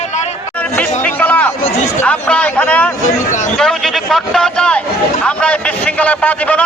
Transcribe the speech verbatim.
বিশৃঙ্খলা আমরা এখানে কেউ যদি করতে চায় আমরা এই বিশৃঙ্খলায় পা দিব না।